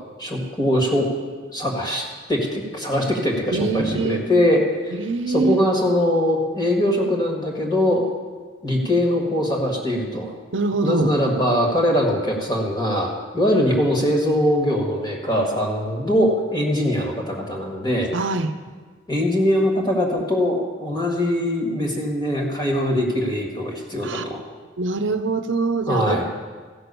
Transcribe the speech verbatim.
職を探してきて探してきてというか紹介してくれて、そこがその営業職なんだけど理系の子を探していると。なるほど。なぜならば彼らのお客さんがいわゆる日本の製造業のメーカーさんのエンジニアの方々なんで、はい、エンジニアの方々と同じ目線で会話ができる営業が必要だと。なるほど。じゃあ、はい